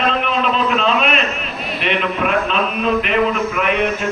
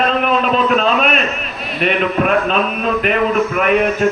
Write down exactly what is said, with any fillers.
ఉండబోతున్నామే. నేను నన్ను దేవుడు ప్రయోజనం